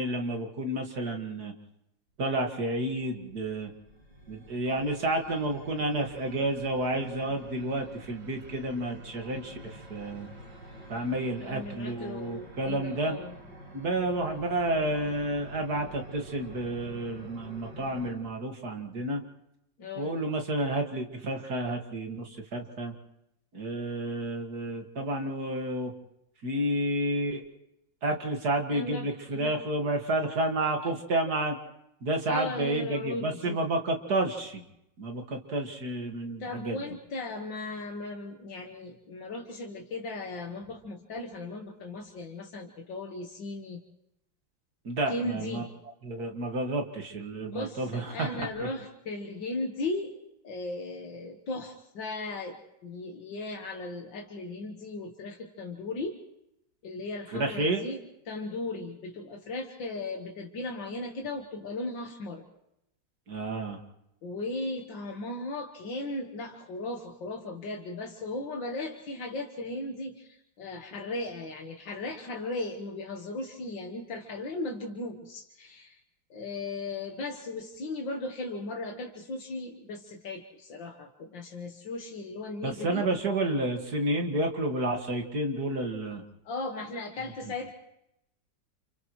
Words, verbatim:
لما بكون مثلا طالع في عيد، يعني ساعات لما بكون انا في اجازه وعايز اقضي الوقت في البيت كده ما اتشغلش في في عمايل عمل اكل أكل والكلام ده، وكده. بروح بقى ابعت اتصل بالمطاعم المعروفه عندنا اه واقول له مثلا هات لي فرخه، هات لي نص فرخه. آه، طبعا و- في اكل ساعات بيجيب لك عندك فراخ في ربع فرخه مع كفته مع ده، ساعات اه بايه بجيب، بس ما ال- بكترش، ما بكترش من طب الحاجات دي. وانت ما, ما يعني ما روحتش قبل كده مطبخ مختلف عن المطبخ المصري، يعني مثلا ايطالي صيني لا ما هندي؟ ما ما جربتش بص المطابخ. انا رحت الهندي، آه، تحفة. ي- يا على الاكل الهندي والفراخ التندوري اللي هي فراخ الحمرا ايه؟ دي، تندوري بتبقى فراخ آه، بتتبيلة معينة كده وبتبقى لونها احمر، اه وطعمها كان لا خرافة خرافة بجد. بس هو بلاقي في حاجات في الهندي آه، حراقة، يعني الحراق حراق ما بيهزروش فيه، يعني انت الحراق ما تجيبوش. آه، بس والصيني برضو حلو. مرة اكلت سوشي بس تعبت بصراحة، عشان السوشي اللي هو بس انا النجري. بشوف الصينيين بياكلوا بالعصايتين دول ال... اه ما احنا اكلت ساعتها